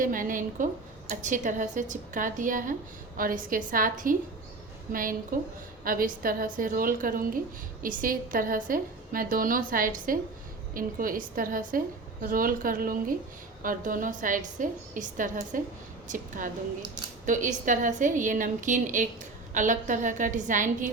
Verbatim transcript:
मैंने इनको अच्छी तरह से चिपका दिया है और इसके साथ ही मैं इनको अब इस तरह से रोल करूँगी। इसी तरह से मैं दोनों साइड से इनको इस तरह से रोल कर लूँगी और दोनों साइड से इस तरह से चिपका दूँगी। तो इस तरह से ये नमकीन एक अलग तरह का डिज़ाइन भी